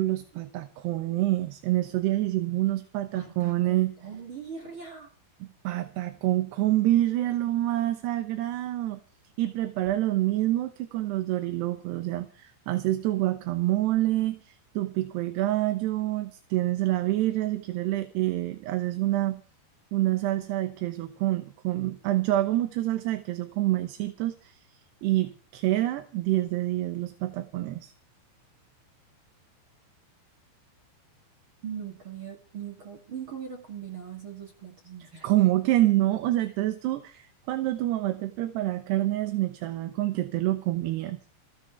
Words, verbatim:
Los patacones. En estos días hicimos unos patacones. Con birria. Patacón con birria, lo más sagrado. Y prepara lo mismo que con los dorilocos. O sea, haces tu guacamole, tu pico de gallo, tienes la birria. Si quieres, le, eh, haces una, una salsa de queso con, con... Yo hago mucho salsa de queso con maicitos y queda diez de diez los patacones. Nunca, había, nunca, nunca hubiera combinado esos dos platos. ¿Cómo que no? O sea, entonces tú, cuando tu mamá te preparaba carne desmechada, ¿con qué te lo comías?